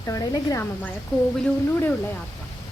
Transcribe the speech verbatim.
വട്ടവടയിലെ ഗ്രാമമായ കോവിലൂരിലൂടെയുള്ള യാത്ര.